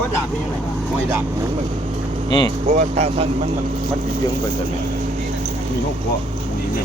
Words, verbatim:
ก็ดักนี่ไงหอยดักของมันเพราะว่าตาท่านมันมันมันติดเยอะไปแต่เนี่ยมีหกข้อ